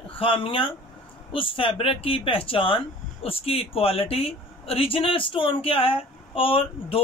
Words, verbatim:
खामियां, उस फैब्रिक की पहचान, उसकी क्वालिटी, ओरिजिनल स्टोन क्या है और दो